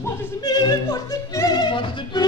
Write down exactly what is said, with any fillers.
What does it mean? What does it mean? What does it mean?